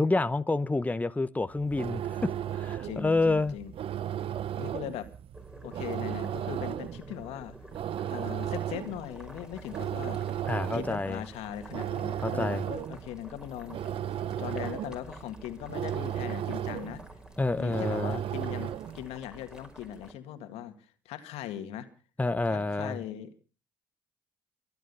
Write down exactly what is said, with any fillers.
ทุกอย่างฮ่องกงถูกอย่างเดียวคือตั๋วเครื่องบินจริงเออจริงก็เลยแบบโอเคเนี่ยคือเป็นเป็นทริปที่แบบว่าเซฟเซฟหน่อยไม่ไม่ถึงอ่าเข้าใจราชาอะไรพวกนี้เข้าใจโอเคนั่นก็มานอนจอร์แดนแล้วกันแล้วก็ของกินก็ไม่ได้มีแพงจริงจังนะเออเออกินอย่างกินบางอย่างที่เราจะต้องกินอะไรเช่นพวกแบบว่าทาร์ตไข่ใช่ไหมเออเออไข่